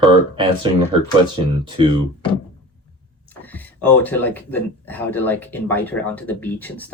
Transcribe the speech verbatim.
her answering her question to... Oh, to like, the how to like invite her onto the beach and stuff.